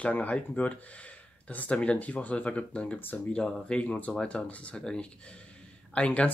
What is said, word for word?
lange halten wird, dass es dann wieder einen Tiefausläufer gibt und dann gibt es dann wieder Regen und so weiter. Und das ist halt eigentlich ein ganz